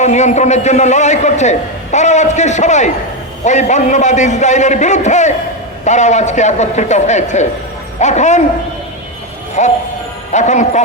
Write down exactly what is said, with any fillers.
নিয়ন্ত্রণের জন্য লড়াই করছে, তারাও আজকে সবাই ওই বর্ণবাদ ইসরায়েলের বিরুদ্ধে তারাও আজকে একত্রিত হয়েছে। এখন এখন